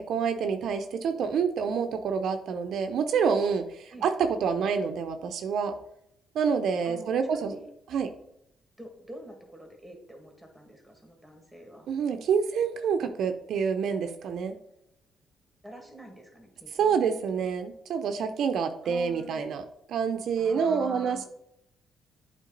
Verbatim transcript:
婚相手に対してちょっとうんって思うところがあったので、もちろんうん。会ったことはないので、私は。なので、そああ、れこそちなみに、はい。どどんなところで、えって思っちゃったんですか？その男性は。うん、金銭感覚っていう面ですかね。だらしないんですかね？金銭そうですね。ちょっと借金があってみたいあな感じのお話あ、ああ。